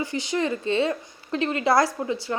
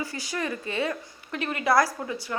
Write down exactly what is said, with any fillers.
ஃபிஷ்ஷும் இருக்குது. குட்டி குட்டி டாய்ஸ் போட்டு வச்சுருக்காங்க.